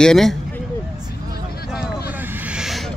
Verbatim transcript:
Ini